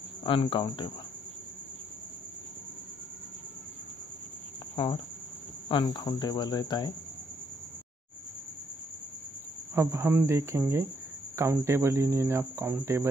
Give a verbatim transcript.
Uncountable और uncountable रहता है। अब हम देखेंगे काउंटेबल यूनियन ऑफ काउंटेबल